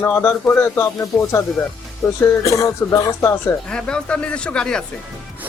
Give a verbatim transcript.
Order করে তো আপনি পৌঁছা দিবেন, তো সে কোনো ব্যবস্থা আছে? হ্যাঁ, ব্যবস্থা, নিজস্ব গাড়ি আছে।